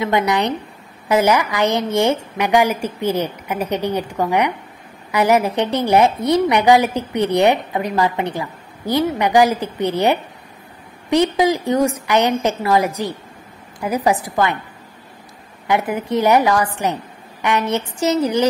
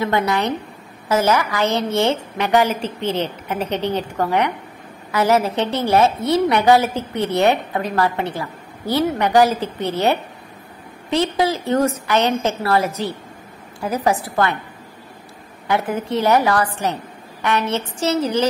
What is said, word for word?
Number nine அதில் iron age megalithic period அந்த heading எடுத்துக்கோங்க. அதில் அந்த ஹெட்டிங்கில் இன் மெகாலித்திக் பீரியட் அப்படின்னு மார்க் பண்ணிக்கலாம். இன் megalithic period people use iron technology, அது ஃபர்ஸ்ட் பாயிண்ட். அடுத்தது கீழே last line, and exchange relay